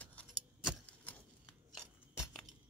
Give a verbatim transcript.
(no speech)